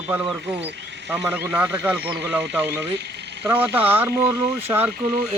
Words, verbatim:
రూపాయల వరకు మనకు నాటు రకాలు కొనుగోలు అవుతూ ఉన్నవి. తర్వాత ఆర్మూర్లు, షార్కులు